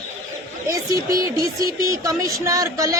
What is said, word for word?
ACP, DCP, commissioner, collector